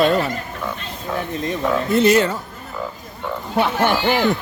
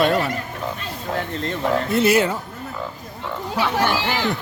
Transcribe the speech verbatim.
ไปแล้วหันอีหลีบ่อีหลีเนาะ